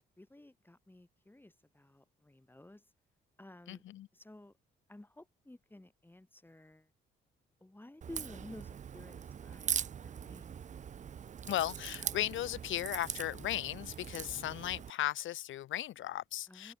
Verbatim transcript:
really got me curious about rainbows. Um, Mhm. so I'm hoping you can answer why do rainbows appear in the sky after rain? Well, rainbows appear after it rains because sunlight passes through raindrops.